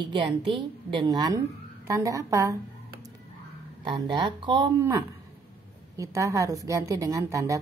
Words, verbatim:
diganti dengan tanda apa? Tanda koma. Kita harus ganti dengan tanda